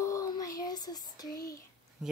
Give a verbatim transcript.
Oh, my hair is so straight.